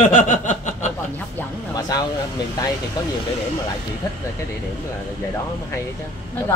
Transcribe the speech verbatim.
còn hấp dẫn nữa. Mà sao miền Tây thì có nhiều địa điểm mà lại chị thích là cái địa điểm là về đó mới hay chứ.